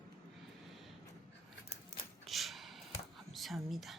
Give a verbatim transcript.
감사합니다.